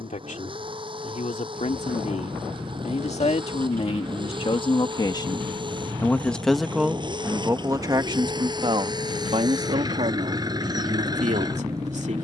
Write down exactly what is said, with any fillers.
conviction that he was a prince indeed, and he decided to remain in his chosen location, and with his physical and vocal attractions compelled, to find this little cardinal in the fields to seek